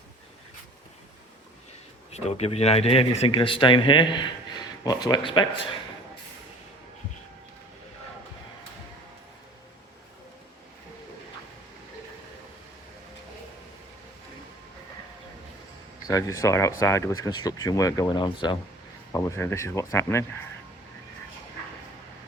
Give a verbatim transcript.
Just to give you an idea, if you're thinking of staying here, what to expect. So as you saw outside, there was construction work going on, so obviously this is what's happening.